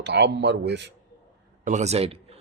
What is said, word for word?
عمر وفق الغزالي.